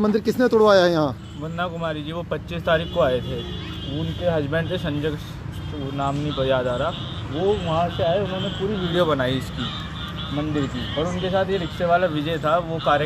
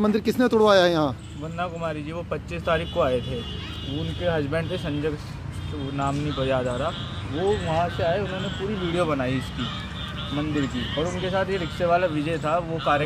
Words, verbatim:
मंदिर किसने तोड़वाया है यहाँ? वंदना कुमारी जी, वो पच्चीस तारीख को आए थे। उनके हस्बैंड थे संजय, नाम नहीं याद आ रहा, वो वहाँ से आए, उन्होंने पूरी वीडियो बनाई इसकी मंदिर की, और उनके साथ ये रिक्शे वाला विजय था, वो कार्य